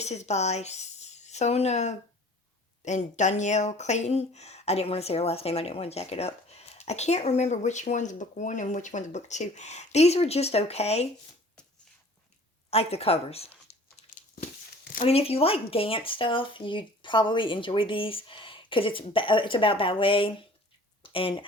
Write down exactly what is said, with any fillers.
This is by Sona and Danielle Clayton. I didn't want to say her last name. I didn't want to jack it up. I can't remember which one's book one and which one's book two. These were just okay. I like the covers. I mean, if you like dance stuff, you'd probably enjoy these because it's it's about ballet. And